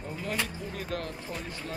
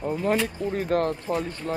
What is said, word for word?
მანიკური და თვალის